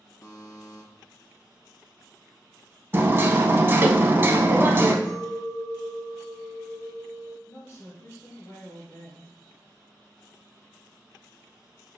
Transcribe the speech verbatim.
No, sir. Please don't worry about that.